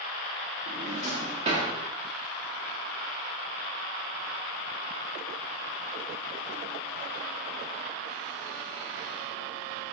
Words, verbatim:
(no speech)